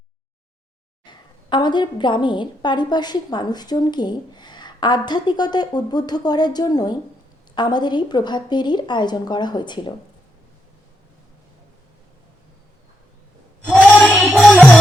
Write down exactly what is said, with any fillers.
আমাদের গ্রামের পারিপার্শ্বিক মানুষজনকে আধ্যাত্মিকতায় উদ্বুদ্ধ করার জন্যই আমাদের এই প্রভাত ফেরির আয়োজন করা হয়েছিল।